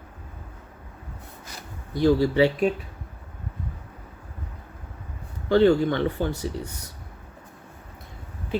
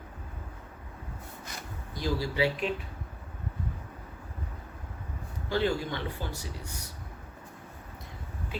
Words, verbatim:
ये होगी ब्रैकेट और ये होगी मान लो फॉन्ट सीरीज। ठीक है।